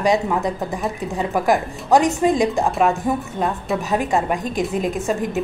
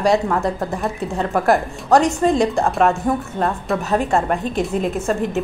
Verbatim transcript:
अवैध मादक पदार्थ की धरपकड़ और इसमें लिप्त अपराधियों के खिलाफ प्रभावी कार्यवाही के जिले के सभी